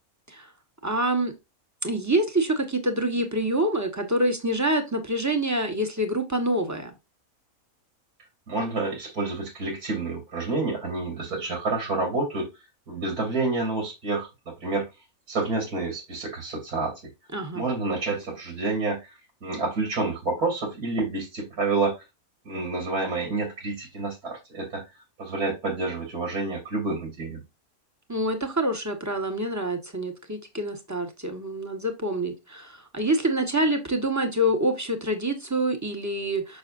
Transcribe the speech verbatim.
Ам, есть ли еще какие-то другие приемы, которые снижают напряжение, если группа новая? Можно использовать коллективные упражнения, они достаточно хорошо работают, без давления на успех, например, совместный список ассоциаций. Ага. Можно начать с обсуждения м, отвлеченных вопросов или ввести правило, м, называемое «нет критики на старте». Это позволяет поддерживать уважение к любым идеям. О, это хорошее правило, мне нравится. Нет критики на старте. М, Надо запомнить. А если вначале придумать э, общую традицию или